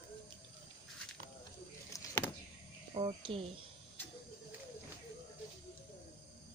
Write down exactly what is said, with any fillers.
okay